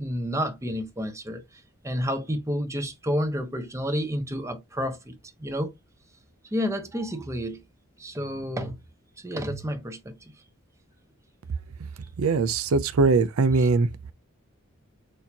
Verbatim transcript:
not be an influencer, and how people just turn their personality into a profit, you know? So yeah, that's basically it. So so yeah, that's my perspective. Yes, that's great. I mean,